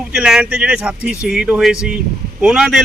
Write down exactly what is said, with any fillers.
ਚ ਲੈਣ ਤੇ ਜਿਹੜੇ ਸਾਥੀ ਸ਼ਹੀਦ ਹੋਏ ਸੀ ਉਹਨਾਂ ਦੇ